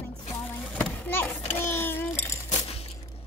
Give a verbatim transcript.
Something's falling. Next thing.